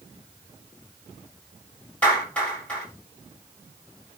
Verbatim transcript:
(no speech)